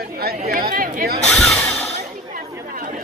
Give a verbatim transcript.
I, yeah, yeah.